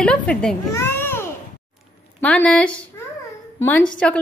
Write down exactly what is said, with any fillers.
लो फिर देंगे। मानस मंच चॉकलेट